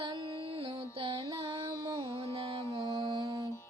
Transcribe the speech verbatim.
तन्नो नमो नमो।